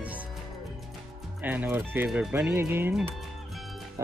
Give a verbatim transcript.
And our favorite bunny again.